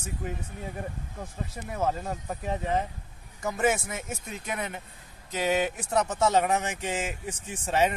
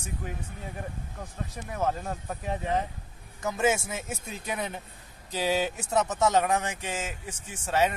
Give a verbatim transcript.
कोई इसलिए अगर कंस्ट्रक्शन ने वाले ना तकिया जाए कमरे इसने इस तरीके ने कि इस तरह पता लगना है कि इसकी सराय